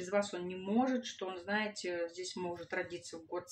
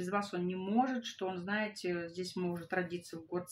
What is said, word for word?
из вас он не может, что он, знаете, здесь может родиться в год